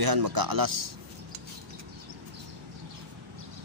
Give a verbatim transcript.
Magkaalas.